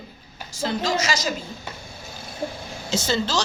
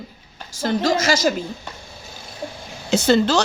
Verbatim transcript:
صندوق خشبي. الصندوق